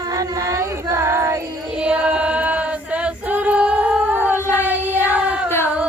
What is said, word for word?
नहीं भैया